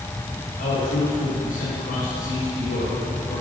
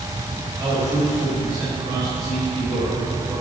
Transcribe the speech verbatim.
How fruitful and prosperous the world.